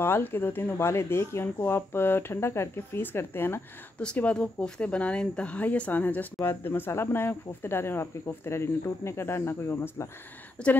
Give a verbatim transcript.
उबाल के दो तीन उबाले दे के उनको आप ठंडा करके फ्रीज़ करते हैं ना, तो उसके बाद वो कोफ्ते बनाने इंतहाई आसान है। जस्ट बाद मसाला बनाए, कोफ्ते डालें और आपके कोफ्ते रेडी, न टूटने का डर ना कोई वो मसला। तो चलें